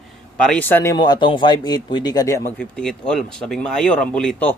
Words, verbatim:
Parisan nimo atong five eight, pwede ka diha mag fifty-eight all. Mas labing maayo rambulito.